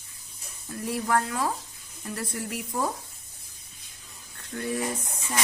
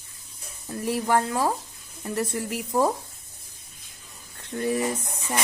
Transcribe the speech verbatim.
and leave one more, and this will be for chrysanthemum.